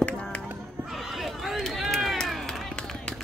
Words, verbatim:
nine.